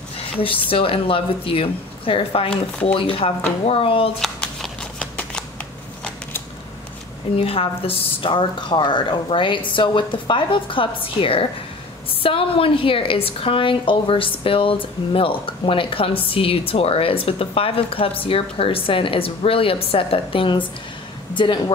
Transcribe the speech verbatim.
They're still in love with you. Clarifying the Fool, you have the World. And you have the Star card, all right? So with the Five of Cups here, someone here is crying over spilled milk when it comes to you, Taurus. With the Five of Cups, your person is really upset that things didn't work